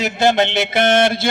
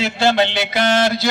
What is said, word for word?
Mallikarjuna